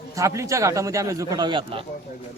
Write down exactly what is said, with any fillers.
थापलीच्या घाटामध्ये आम्ही जुकटाव घातला.